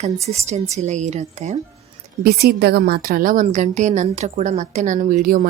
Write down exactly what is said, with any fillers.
ಕನ್ಸಿಸ್ಟೆನ್ಸಿಲೇ ಇರುತ್ತೆ. ಬಿಸಿ ಇದ್ದಾಗ ಮಾತ್ರ ಅಲ್ಲ, ಒಂದು ಗಂಟೆ ನಂತರ ಕೂಡ ಮತ್ತೆ ನಾನು ವಿಡಿಯೋ